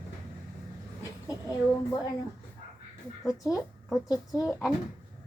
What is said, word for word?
Ewan ba ano? Puchi? Puchichi? Ano?